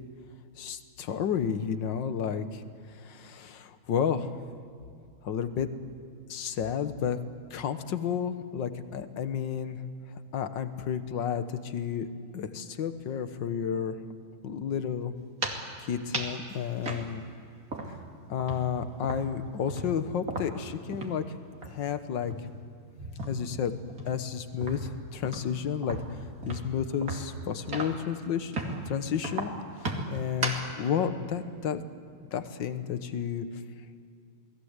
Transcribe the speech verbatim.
story, you know, like, well, a little bit sad but comfortable. Like, I, I mean, I, I'm pretty glad that you uh, still care for your little kitten. And uh, I also hope that she can like have like, as you said, as a smooth transition, like the smoothest possible transition. Transition, and well, that that that thing that you